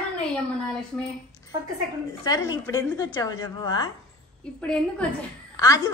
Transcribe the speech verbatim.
సరేలే ఇప్పుడు ఎందుకు వచ్చావు చెప్పవా? ఇప్పుడు ఎందుకు వచ్చా? అది